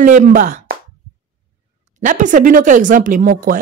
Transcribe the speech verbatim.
lemba. Na pesa bino ka exemple moko.